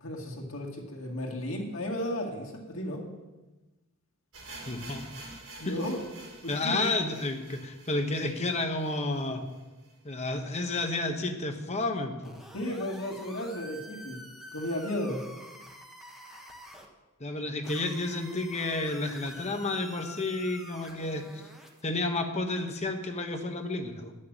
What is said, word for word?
Adesso sotto la città di Merlin. A me mi dava risa, a ti no? No. Ah, perché es que era como... Ese hacía chistes fome. Sí, pero eso hace un caso de hippie. Comía miedo. Ya, pero es que yo, yo sentí que la, la trama de por sí como que tenía más potencial que lo que fue la película.